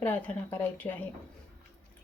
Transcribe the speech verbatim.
प्रार्थना करायची आहे.